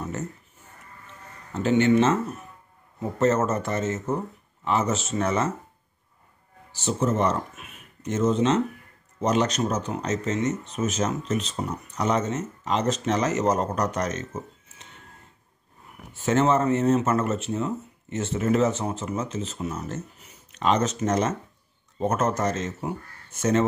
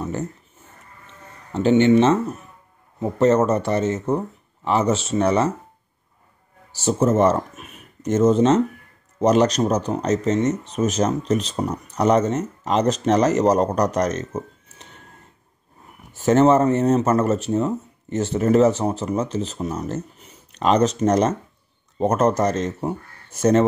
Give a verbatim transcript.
అండి. అంటే నిన్న ముప్పై ఒకటో తారీఖు ఆగస్టు నెల శుక్రవారం, ఈ రోజున వరలక్ష్మి వ్రతం అయిపోయింది, చూసాం, తెలుసుకున్నాం. అలాగనే ఆగస్టు నెల ఇవాళ ఒకటో తారీఖు శనివారం ఏమేమి పండుగలు వచ్చినాయో ఈ రెండు వేల సంవత్సరంలో తెలుసుకున్నాం అండి. ఆగస్టు నెల ఒకటో తారీఖు శనివారం